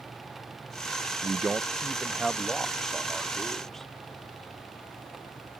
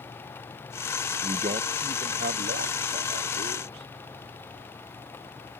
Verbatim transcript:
We don't even have locks on our doors.